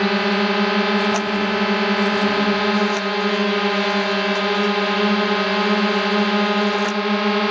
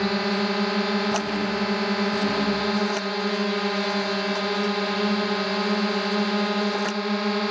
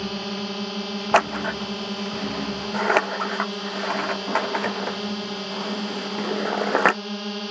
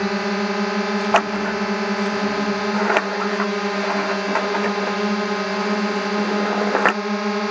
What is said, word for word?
(no speech)